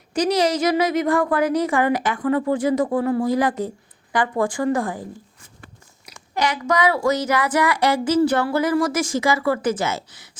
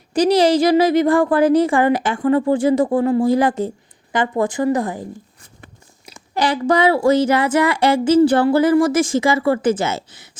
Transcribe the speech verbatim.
তিনি এই জন্যই বিবাহ করেনি, কারণ এখনও পর্যন্ত কোনো মহিলাকে তার পছন্দ হয়নি। একবার ওই রাজা একদিন জঙ্গলের মধ্যে শিকার করতে যায়।